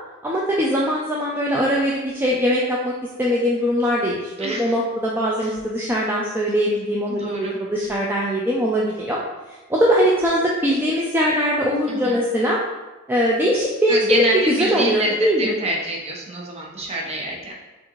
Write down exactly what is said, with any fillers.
Ama tabii zaman zaman böyle ara verip hiç ev yemek yapmak istemediğim durumlar da yaşıyorum. O noktada bazen, işte, dışarıdan söyleyebildiğim olabiliyor Doğru. ya da dışarıdan yediğim olabiliyor. O da, hani, tanıdık, bildiğimiz yerlerde Hı olunca hı. mesela, eee, değişik bir Ha, etkinlik ve genelde güzel oluyor, bildiğin değil mi? lezzetleri tercih ediyorsun o zaman dışarıda yerken.